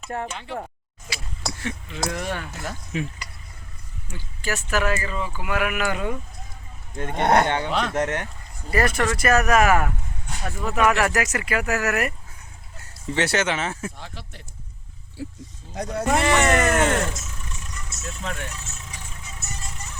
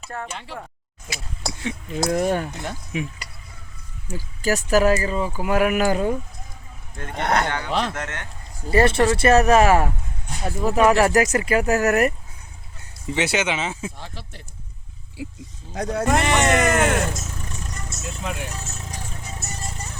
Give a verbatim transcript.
ಮುಖ್ಯಸ್ಥರಾಗಿರುವ ಕುಮಾರಣ್ಣವರು taste ರುಚಿಯಾದ ಅದ್ಭುತವಾದ ಅಧ್ಯಕ್ಷರು ಕೇಳ್ತಾ ಇದ್ದಾರೆ. ಬೇಸ ಆಯ್ತಣ್ಣ